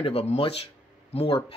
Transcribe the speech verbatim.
of a much more